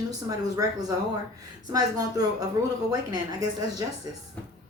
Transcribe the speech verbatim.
knew somebody was reckless or whore. Somebody's going through a rude awakening. I guess that's justice.